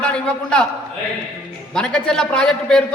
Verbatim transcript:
ఇవ్వకుండా బనకచెర్ల ప్రాజెక్టు పేరుతో